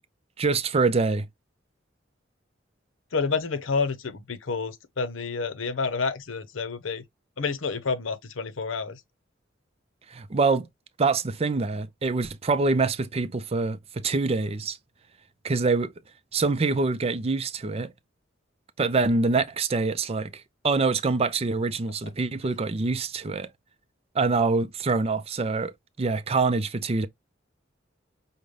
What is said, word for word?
just for a day. God, imagine the carnage that would be caused and the uh, the amount of accidents there would be. I mean, it's not your problem after twenty-four hours. Well, that's the thing there. It would probably mess with people for for two days because they would some people would get used to it, but then the next day it's like, oh no, it's gone back to the original. So the people who got used to it are now thrown off. So yeah, carnage for two days.